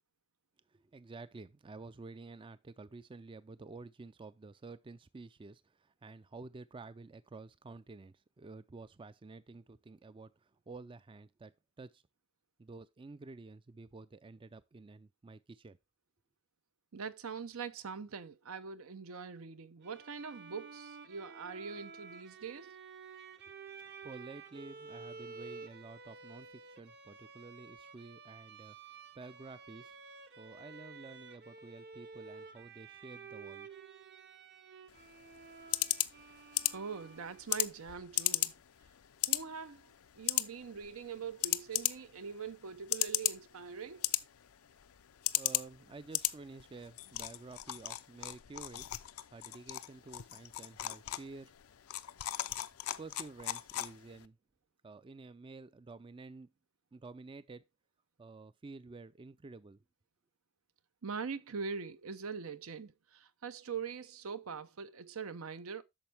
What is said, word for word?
Exactly. I was reading an article recently about the origins of the certain species and how they travel across continents. It was fascinating to think about all the hands that touched those ingredients before they ended up in an, my kitchen. That sounds like something I would enjoy reading. What kind of books you are you into these days? Oh, lately I have been reading a lot of non-fiction, particularly history and uh, biographies. Oh, I love learning about real people and how they shape the world. Oh, that's my jam too. Who have you been reading about recently? Anyone particularly inspiring? Um, I just finished a biography of Mary Curie. Her dedication to science and her sheer perseverance is in, uh, in a male dominant dominated uh, field were incredible. Marie Curie is a legend. Her story is so powerful, it's a reminder